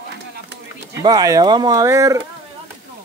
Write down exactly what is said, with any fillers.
Vaya, vamos a ver